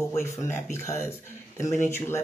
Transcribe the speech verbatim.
away from that, because the minute you let